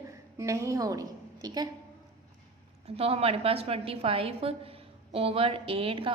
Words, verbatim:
नहीं हो रही, ठीक है। तो हमारे पास ट्वेंटी फाइव ओवर एट का